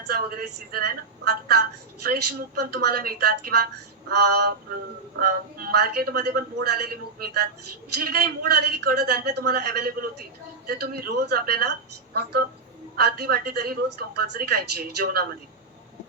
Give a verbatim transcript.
वगैरे सीझन आहे ना, आता फ्रेश मूग पण तुम्हाला मिळतात किंवा मार्केटमध्ये पण मोड आलेले मूग मिळतात. जी काही मोड आलेली कडधान्य तुम्हाला अवेलेबल होती ते तुम्ही रोज आपल्याला मस्त अर्धी वाटी तरी रोज कंपल्सरी खायची जेवणामध्ये.